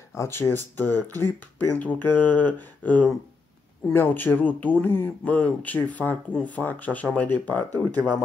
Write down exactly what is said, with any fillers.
acest clip pentru că mi-au cerut unii ce fac, cum fac și așa mai departe. Uite, v-am